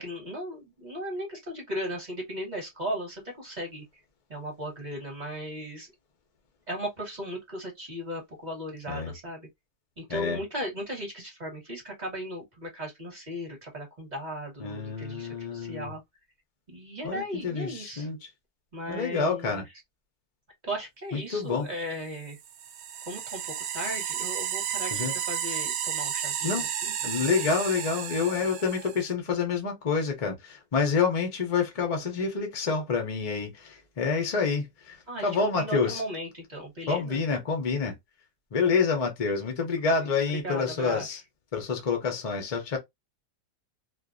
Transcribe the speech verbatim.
que não, não é nem questão de grana, assim, dependendo da escola, você até consegue é uma boa grana, mas é uma profissão muito cansativa, pouco valorizada, É, sabe? Então, é. muita, muita gente que se forma em física acaba indo pro mercado financeiro, trabalhar com dados, inteligência Ah, artificial, e olha é, que e é isso. interessante. É legal, cara. Mas eu acho que é Muito isso. bom. É, como tá um pouco tarde, eu, eu vou parar aqui Já- pra fazer, tomar um chazinho Não, aqui. legal, legal. Eu, é, eu também estou pensando em fazer a mesma coisa, cara. Mas realmente vai ficar bastante reflexão para mim aí. É isso aí. Ah, a Tá gente bom, combina outro Matheus? momento, então, beleza? Combina, combina. Beleza, Matheus. Muito obrigado aí Obrigado, pelas abraço. suas, pelas suas colocações. Tchau, tchau.